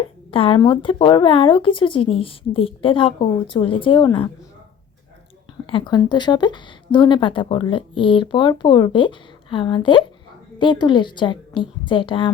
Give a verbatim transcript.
তার মধ্যে পড়বে আরও কিছু জিনিস, দেখতে থাকো, চলে যেও না। এখন তো সবে ধনে পাতা পড়লো, এরপর পড়বে আমাদের তেঁতুলের চাটনি, যেটা